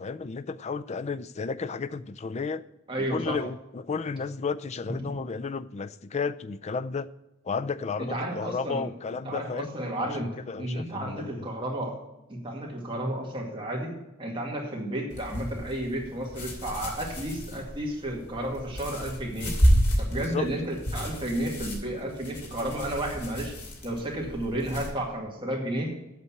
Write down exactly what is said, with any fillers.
فاهم اللي انت بتحاول تقلل استهلاك الحاجات البتروليه، ايوه وكل صح. وكل الناس دلوقتي شغالين ان هم بيقللوا البلاستيكات والكلام ده، وعندك انت العربيات عارف الكهرباء اصلا انت والكلام ده، عارف فاهم؟ اصلا يا عشان معلم كده انا ان انت شايف عندك ان الكهرباء، انت عندك الكهرباء اصلا في العادي، يعني انت عندك في البيت عامه اي بيت في مصر بيدفع اتليست اتليست في الكهرباء في الشهر ألف جنيه. فبجد ان انت بالظبط. تدفع ألف جنيه في البيت، ألف جنيه في الكهرباء، انا واحد معلش لو ساكن في دورين هدفع خمس آلاف جنيه.